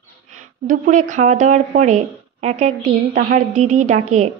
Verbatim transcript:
দুপুরে খাওয়া দাওয়ার পরে এক একদিন তাহার দিদি ডাকে